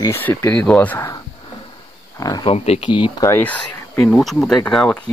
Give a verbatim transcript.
Isso é perigosa. Nós vamos ter que ir para esse penúltimo degrau aqui.